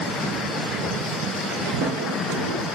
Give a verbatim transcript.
(no speech)